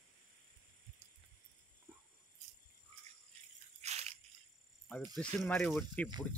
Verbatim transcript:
அது பிசுன் மாதிரி ஒட்டி பிடிச்சி